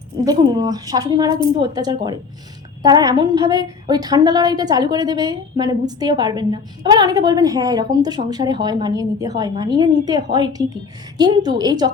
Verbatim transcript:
দেখুন শাশুড়ি মারা কিন্তু অত্যাচার করে, তারা এমনভাবে ওই ঠান্ডা লড়াইটা চালু করে দেবে মানে বুঝতেও পারবেন না। আবার অনেকে বলবেন হ্যাঁ এরকম তো সংসারে হয়, মানিয়ে নিতে হয়, মানিয়ে নিতে হয় ঠিকই, কিন্তু এই